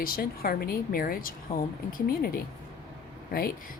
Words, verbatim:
Harmony, marriage, home, and community, right?